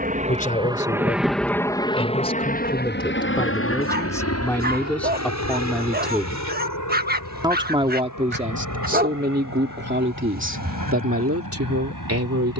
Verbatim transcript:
which I also read and was complimented by the merchants, my neighbors, upon my return. Thought my wife possessed so many good qualities that my love to her every